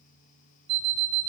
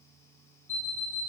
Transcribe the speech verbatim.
(no speech)